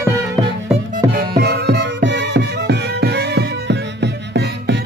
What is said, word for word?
(no speech)